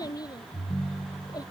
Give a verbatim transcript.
Miren,